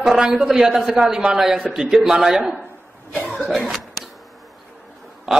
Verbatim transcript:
perang itu kelihatan sekali mana yang sedikit, mana yang banyak.